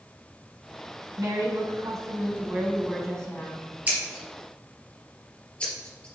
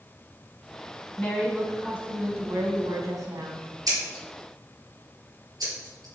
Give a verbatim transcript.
Mary, what caused you to where you were just now?